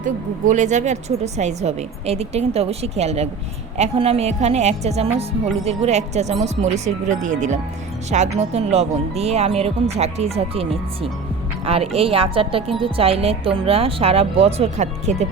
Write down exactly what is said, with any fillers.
তো গলে যাবে আর ছোট সাইজ হবে, এই দিকটা কিন্তু অবশ্যই খেয়াল রাখবে। এখন আমি এখানে এক চা চামচ হলুদের গুঁড়ো, এক চা চামচ মরিচের গুঁড়ো দিয়ে দিলাম, স্বাদ মতন লবণ দিয়ে আমি এরকম ঝাঁকিয়ে ঝাঁকিয়ে নিচ্ছি। আর এই আচারটা কিন্তু চাইলে তোমরা সারা বছর খেতে